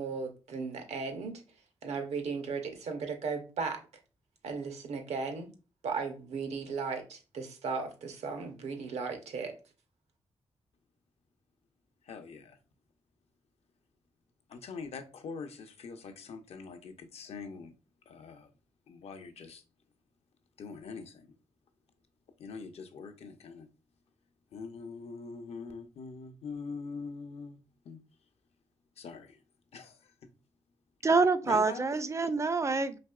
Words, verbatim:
more than the end, and I really enjoyed it. So I'm going to go back and listen again, but I really liked the start of the song, really liked it. Hell yeah. I'm telling you, that chorus just feels like something like you could sing uh, while you're just doing anything. You know, you're just working and kind of... Sorry. Don't apologize. Yeah, no, I